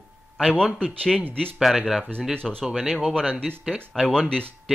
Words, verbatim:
I want to change this paragraph, isn't it? So, so when I hover on this text, I want this text